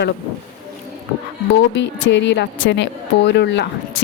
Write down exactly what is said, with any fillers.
ബോബി ചേരിയിൽ അച്ഛനെ പോലുള്ള